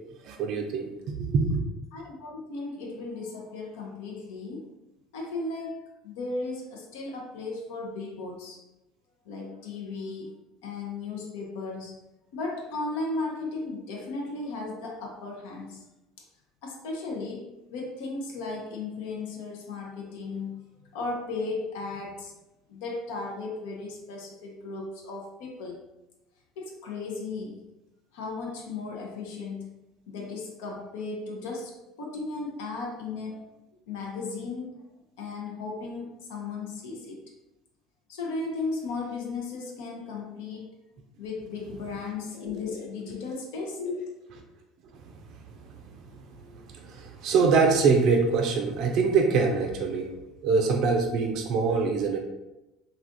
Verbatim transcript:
What do you think? I don't think it will disappear completely. I feel like there is still a place for billboards like T V and newspapers, but online marketing definitely has the upper hands, especially with things like influencers marketing or paid ads that target very specific groups of people. It's crazy how much more efficient that is compared to just putting an ad in a magazine and hoping someone sees it. So, do you think small businesses can compete with big brands in this digital space? So that's a great question. I think they can actually. Uh, sometimes being small is an